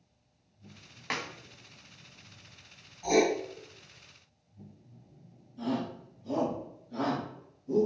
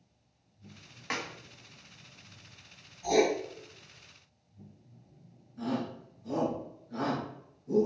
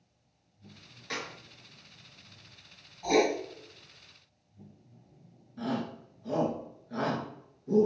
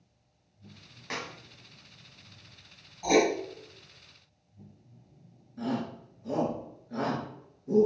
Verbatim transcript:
(no speech)